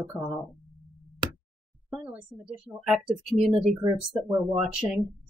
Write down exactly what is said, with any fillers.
O'Connell. Finally, some additional active community groups that we're watching.